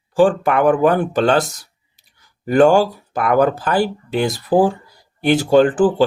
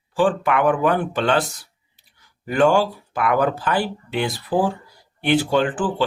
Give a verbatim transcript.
four power one plus log power five base four is equal to